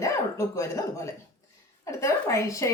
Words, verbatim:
Look വരുന്നത് അതുപോലെ. അടുത്ത വൈറ്റ് ഷെയ്ഡ്